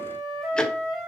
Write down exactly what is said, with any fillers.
(no speech)